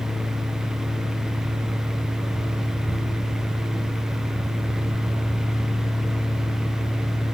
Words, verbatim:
(no speech)